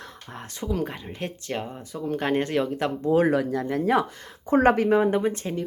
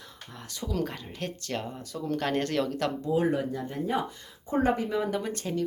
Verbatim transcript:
아, 소금 간을 했죠. 소금 간에서 여기다 뭘 넣냐면요. 콜라 비빔만 넣으면 재미가